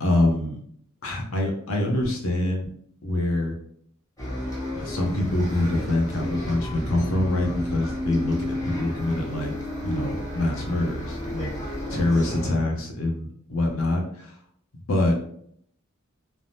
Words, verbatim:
Um, I I understand where some people who defend capital punishment come from, right? Because they look at people who committed like, you know, mass murders, like terrorist attacks and whatnot. But